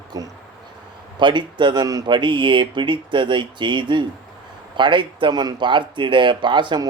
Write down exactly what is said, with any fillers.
படித்ததன் படியே பிடித்ததை செய்து படைத்தவன் பார்த்திட பாசம்